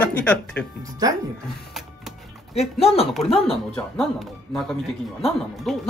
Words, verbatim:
何やってんの？何やってんの？え、何なのこれ？何なの？じゃあ何なの？中身的には何なの？どう？